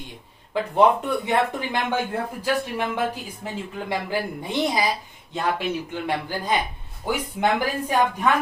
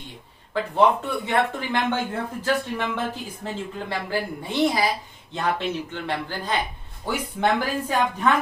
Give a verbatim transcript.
But what to you have to remember, you have to just remember कि इसमें nuclear membrane नहीं है, यहाँ पे न्यूक्लियर मेम्ब्रेन है। और इस मेम्ब्रेन से आप ध्यान